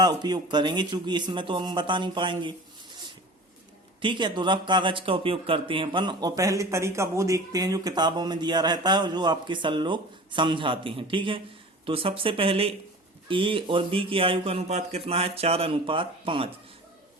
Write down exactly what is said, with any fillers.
उपयोग करेंगे, क्योंकि इसमें तो हम बता नहीं पाएंगे। ठीक है, तो रफ कागज का उपयोग करते हैं अपन, और पहले तरीका वो देखते हैं जो किताबों में दिया रहता है और जो आपके सर लोग समझाते हैं। ठीक है, तो सबसे पहले ए और बी की आयु का अनुपात कितना है, चार अनुपात पांच।